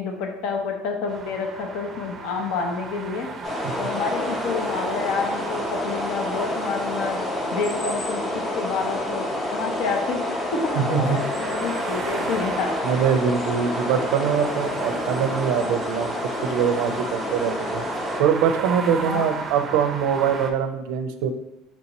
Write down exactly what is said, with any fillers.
दुपट्टा उपट्टा सब ले रखा था उसमें आम बांधने के लिए। हमारी जो यार बहुत मारा देखो तो उसके बाद वहाँ से आते बचपन में तो अच्छा नहीं याद होता, कुछ लोग करते रहते हैं। तो बचपन में देखो ना, अब तो हम मोबाइल वगैरह में गेम्स तो